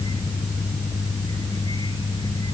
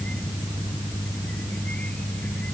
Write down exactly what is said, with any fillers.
(no speech)